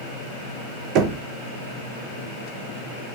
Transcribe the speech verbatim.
(no speech)